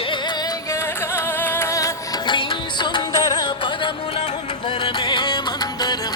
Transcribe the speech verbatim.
మీ సుందర పదముల ముందరమే మందరం